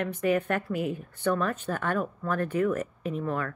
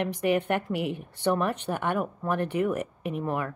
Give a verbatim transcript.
Sometimes they affect me so much that I don't want to do it anymore.